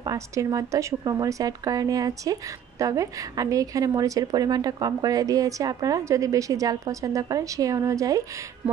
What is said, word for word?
পাঁচটির মতো শুকনো মরিচ অ্যাড করে নিয়েছি। তবে আমি এখানে মরিচের পরিমাণটা কম করে দিয়েছি, আপনারা যদি বেশি ঝাল পছন্দ করেন সেই অনুযায়ী